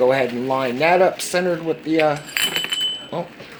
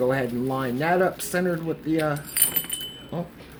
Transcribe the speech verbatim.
Go ahead and line that up centered with the, uh, oh,